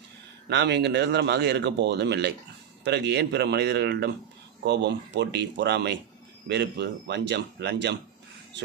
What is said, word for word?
நாம் இங்கு நிரந்தரமாக இருக்கப் போவதும் இல்லை. பிறகு ஏன் பிற மனிதர்களிடம் கோபம், போட்டி, பொறாமை, வெறுப்பு, வஞ்சம், லஞ்சம்,